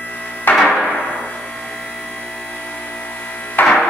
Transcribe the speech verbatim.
(no speech)